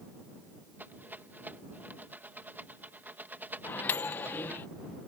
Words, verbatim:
(no speech)